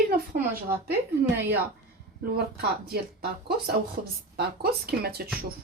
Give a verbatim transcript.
هنا في فروماج غابي هنايا الورقه ديال الطاكوس او خبز الطاكوس كما تتشوفوا.